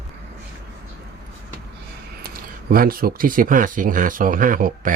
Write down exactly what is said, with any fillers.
วันศุกร์ที่สิบห้าสิงหาคมสองห้าหกแปด